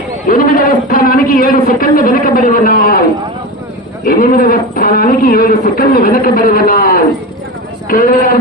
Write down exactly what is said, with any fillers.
ఎనిమిదవ స్థానానికి ఏడు సెకండ్లు వెనకబడి ఉన్నాయి. ఎనిమిదవ స్థానానికి ఏడు సెకండ్లు వెనకబడి ఉన్నాయి. కేవలం